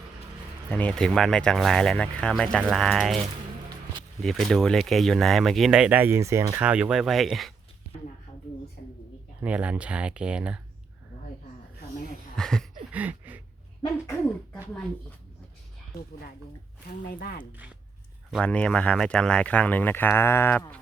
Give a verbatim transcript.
อันนี้ถึงบ้านแม่จังไรแล้วนะคะแม่จังไรดีไปดูเลยแกอยู่ไหนเมื่อกี้ได้ได้ยินเสียงข้าวอยู่ไว้ๆนี่หลานชายแกนะมันขึ้นกับมันอีกดูผู้ใดดูทั้งในบ้านวันนี้มาหาแม่จันไรครั้งหนึ่งนะครับ